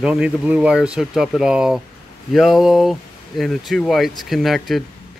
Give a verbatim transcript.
Don't need the blue wires hooked up at all. Yellow and the two whites connected.